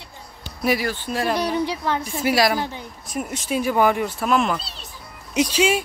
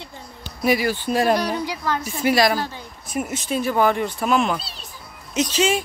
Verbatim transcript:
Ne diyorsun Deren? Burada örümcek vardı. Bismillahirrahmanirrahim. Şimdi üç deyince bağırıyoruz, tamam mı? İki.